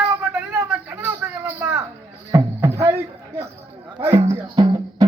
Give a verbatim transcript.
நம்ம கடனை ஒத்துக்கிறோம்மா.